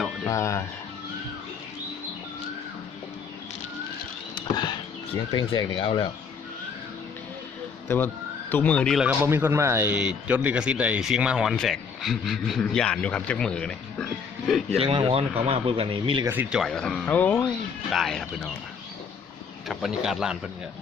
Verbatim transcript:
อ่าเสียงเพลงแสกหนึ่งเอาแล้วแต่ว่าทุกมือดีแล้วครับเพราะมีคนมาจดลิขสิทธิ์ไอ้เสียงมาหอนแสกย่านอยู่ครับจักมือเนี่ยเสียงมาหอนเขามาปุ๊บกันนี่มีลิขสิทธิ์จ่อยวะครับโอ้ยตายครับพี่น้องครับบรรยากาศร้านเพิ่นเนี่ย